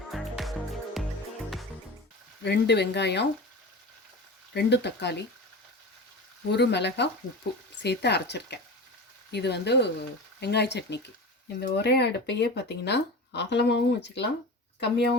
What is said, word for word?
ரெண்டு வெங்காயம், ரெண்டு தக்காளி, ஒரு மிளகாய், உப்பு சேர்த்து அரைச்சிருக்கேன். இது வந்து வெங்காய சட்னிக்கு. இந்த ஒரே அடுப்பையே பார்த்திங்கன்னா அகலமாகவும் வச்சுக்கலாம், கம்மியாகவும்